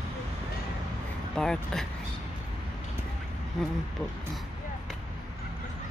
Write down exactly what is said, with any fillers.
Park. Ayan po.